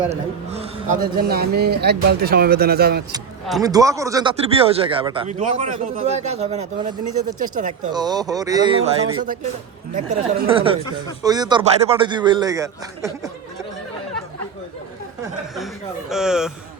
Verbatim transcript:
তাদের জন্য আমি এক বালতি সমবেদনা জানাচ্ছি। তুমি দোয়া করো যেন তাড়াতাড়ি বিয়ে হয়ে যায় বেটা। তুমি দোয়া করে দাও, দোয়া কাজ হবে না, তোমাদের নিজেদের চেষ্টা থাকতে হবে। ওহো রে ভাই, সমস্যা থাকলে ডাক্তারের শরণ নিতে হবে। ওই যে তোর বাইরে পাঠিয়ে দিই বললেগা।